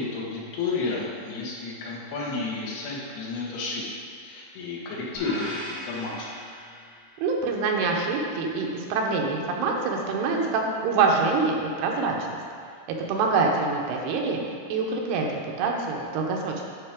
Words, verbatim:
аудитория, если компания или сайт признают ошибки и корректируют информацию? Ну, признание ошибки и исправление информации воспринимается как уважение и прозрачность. Это помогает вернуть доверие и укрепляет репутацию в долгосрочной